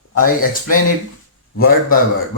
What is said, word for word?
I explain it word by word.